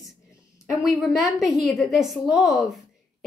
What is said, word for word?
And we remember here that this love